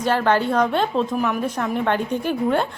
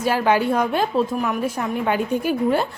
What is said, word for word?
যার বাড়ি হবে প্রথম আমাদের সামনে বাড়ি থেকে ঘুরে